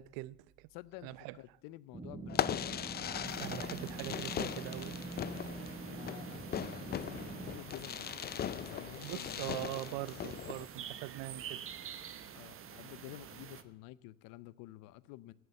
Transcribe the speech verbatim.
جلد كده. تصدق انا انت بحب فكرتني بموضوع البرد. انا بحب الحاجات اللي زي كده قوي. بص اه برضه برضه انت فاهمان كده. بحب اجرب اديداس والنايكي والكلام ده كله بقى، اطلب من